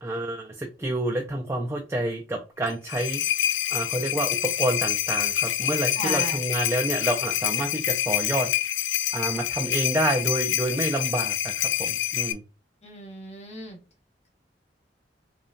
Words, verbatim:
อ่า สกิล และทำความเข้าใจกับการใช้ อ่า เขาเรียกว่าอุปกรณ์ต่าง ๆ ครับ เมื่อไหร่ใชที่เราท่ ำงานแล้วเนี่ย เราอาจสามารถที่จะต่อยอด อ่า มาทำเองได้โดย โดยไม่ลำบากอะครับผม อืม อืม